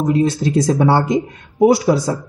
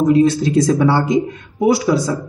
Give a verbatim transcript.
Video इस तरीके से बना के पोस्ट कर सकते हैं।